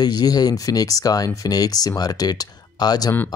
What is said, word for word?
ये है इन्फिनिक्स का इन्फिनिक्स स्मार्ट एट। आज हम